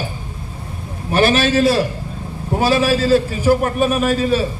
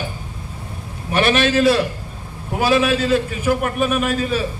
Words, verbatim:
मला नाही दिलं, तुम्हाला नाही दिलं, केशव पाटलांना नाही दिलं.